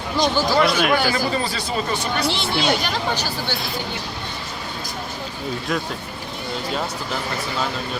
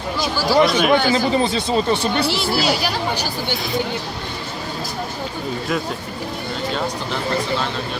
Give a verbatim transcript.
Ну, ви давайте, давайте не будемо з'ясовувати особистості. Ні, ні, я не хочу особистості. Де ти? Я студент Національного університету.